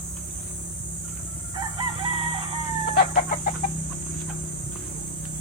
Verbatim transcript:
(no speech)